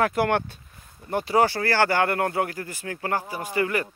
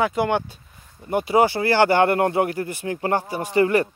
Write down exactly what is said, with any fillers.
Snacka om att något rör som vi hade hade någon dragit ut i smyg på natten och stulit.